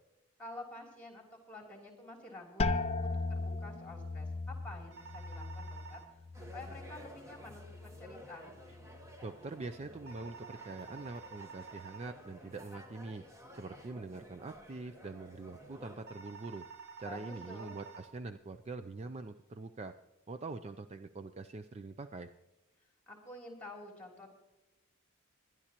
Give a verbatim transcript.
Kalau pasien atau keluarganya itu masih ragu nih untuk terbuka soal stres, apa yang bisa dilakukan dokter supaya mereka lebih nyaman untuk bercerita? Dokter biasanya tuh membangun kepercayaan lewat komunikasi hangat dan tidak menghakimi, seperti mendengarkan aktif dan memberi waktu tanpa terburu-buru. Cara Bagus ini tuh. membuat pasien dan keluarga lebih nyaman untuk terbuka. Mau tahu contoh teknik komunikasi yang sering dipakai? Aku ingin tahu contoh